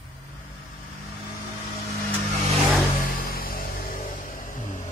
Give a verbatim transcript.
(no speech)